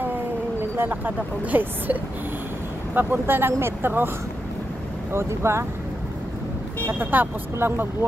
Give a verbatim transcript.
Ay, naglalakad ako guys. Papunta ng metro. O, diba? Katatapos ko lang mag